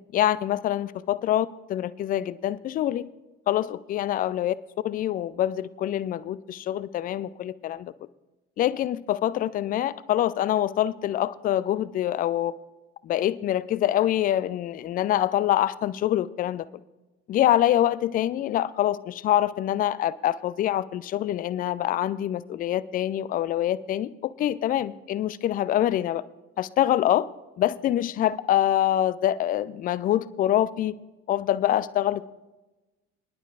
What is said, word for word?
يعني مثلًا في فترة كنت مركّزة جدًا في شغلي، خلاص أوكي أنا أولوياتي شغلي وبابذل كل المجهود في الشغل تمام وكل الكلام ده كله، لكن في فترةٍ ما خلاص أنا وصلت لأقصى جهد أو بقيت مركّزة أوي إن إن أنا أطلّع أحسن شغل والكلام ده كله، جه عليَّ وقت تاني لأ خلاص مش هاعرف إن أنا أبقى فظيعة في الشغل لإن أنا بقى عندي مسؤوليات تاني وأولويات تاني، أوكي تمام، إيه المشكلة هابقى مرنة بقى، هاشتغل آه، بس مش هابقى ز مجهود خرافي وأفضل بقى أشتغل